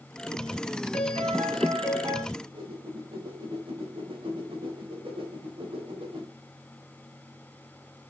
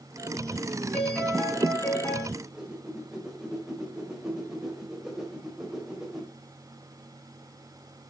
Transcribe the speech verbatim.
(no speech)